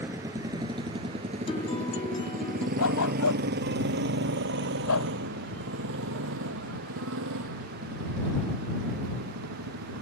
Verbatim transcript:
(no speech)